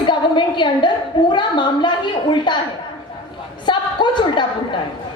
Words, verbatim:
Government के अंदर पूरा मामला ही उल्टा है, सब कुछ उल्टा पुल्टा है।